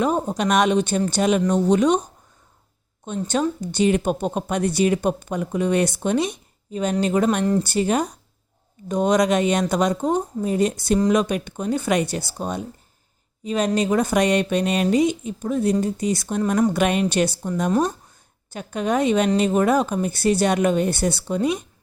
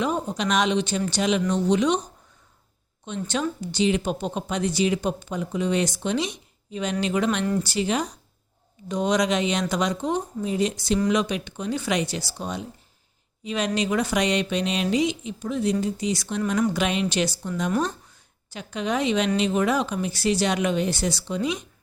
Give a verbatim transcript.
ఒక నాలుగు చెంచాల నువ్వులు, కొంచెం జీడిపప్పు, ఒక పది జీడిపప్పు పలుకులు వేసుకొని ఇవన్నీ కూడా మంచిగా దోరగా అయ్యేంత వరకు మీడియం సిమ్లో పెట్టుకొని ఫ్రై చేసుకోవాలి. ఇవన్నీ కూడా ఫ్రై అయిపోయినాయండి. ఇప్పుడు దీన్ని తీసుకొని మనం గ్రైండ్ చేసుకుందాము. చక్కగా ఇవన్నీ కూడా ఒక మిక్సీ జార్లో వేసేసుకొని